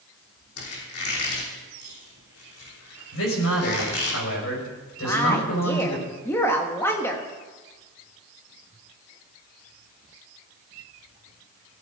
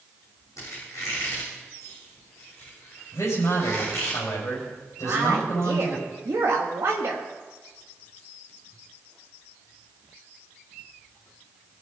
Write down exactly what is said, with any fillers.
This moderator, however, does My not belong to the... dear, you're a wonder.